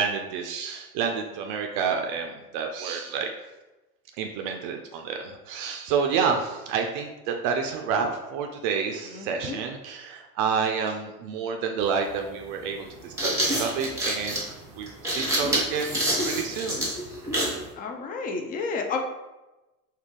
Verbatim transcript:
scientists landed to America and that were like implemented it on there. So yeah, I think that that is a wrap for today's Mhm. session. I am more than delighted that we were able to discuss this topic, and we will see each other again pretty soon. All right. Yeah.